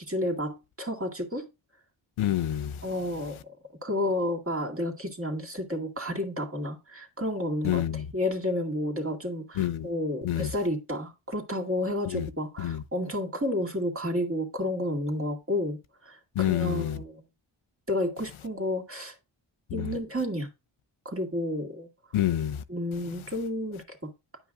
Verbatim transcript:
기준에 맞춰 가지고 음. 어 그거가 내가 기준이 안 됐을 때 뭐 가린다거나 그런 거 없는 것 같아. 음. 예를 들면 뭐 내가 좀 음. 뭐 음. 뱃살이 있다. 그렇다고 해 가지고 음. 막 음. 엄청 큰 옷으로 가리고 그런 건 없는 것 같고 음. 그냥 내가 입고 싶은 거 음. 입는 편이야. 그리고 음. 음 좀 이렇게 막